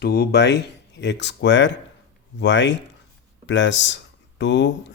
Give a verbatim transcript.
two by x square y plus two